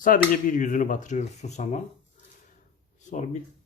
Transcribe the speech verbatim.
Sadece bir yüzünü batırıyoruz susama. Sonra bir